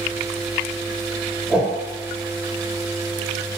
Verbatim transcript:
(no speech)